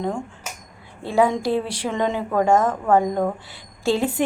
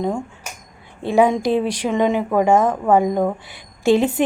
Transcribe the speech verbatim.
ఇలాంటి విషయంలోనే కూడా వాళ్ళు తెలిసి